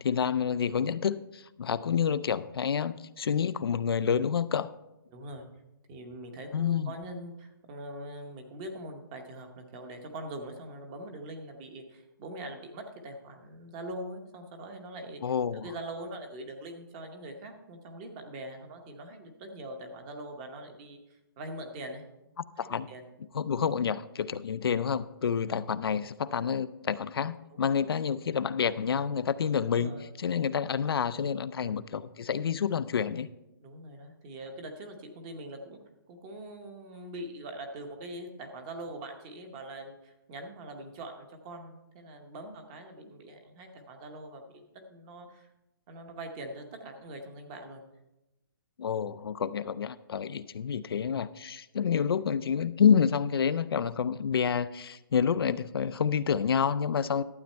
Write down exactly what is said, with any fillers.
thì làm là gì có nhận thức và cũng như là, kiểu, cái, a, suy nghĩ của một người lớn, đúng không cậu? Đúng rồi, thì mình thấy cũng có Ừm. nhân ờ, mình cũng biết có một vài trường hợp là, kiểu, để cho con dùng ấy, xong rồi nó bấm vào đường link là bị bố mẹ là bị mất cái tài khoản Zalo ấy, xong sau đó thì nó lại từ cái Ồ! Zalo ấy nó lại gửi đường link cho những người khác trong list bạn bè, sau đó thì nó hack được rất nhiều tài khoản Zalo và nó lại đi vay mượn tiền ấy, Phát vay mượn tán, tiền. đúng không đúng không cậu nhỉ? Kiểu, kiểu như thế, đúng không? Từ tài khoản này sẽ phát tán ra tài khoản khác, Đúng mà người rồi. ta nhiều khi là bạn bè của nhau, người ta tin tưởng Đúng mình, rồi. cho nên người ta lại ấn vào, cho nên nó thành một, kiểu, cái dãy virus lan truyền ấy. Đúng rồi đó. Thì, ờ, cái đợt trước là chị công ty mình là cũng cũng cũng bị, gọi là, từ một cái tài khoản Zalo của bạn chị ấy bảo là nhắn vào là bình chọn cho con, thế là bấm vào cái là bị bị hack tài khoản Zalo và bị tất nó nó nó vay tiền cho tất cả những người trong danh bạ luôn. Ồ, ồ, công nhận, công nhận. Đấy, chính vì thế mà rất nhiều lúc là chính là xong cái đấy nó, kiểu là, có bạn bè nhiều lúc lại th không tin tưởng nhau, nhưng mà xong